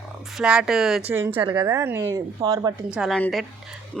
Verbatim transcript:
flat చేయించాలి కదా, నీ పవర్ పట్టించాలంటే